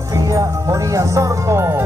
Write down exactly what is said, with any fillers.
Bonilla Sorco.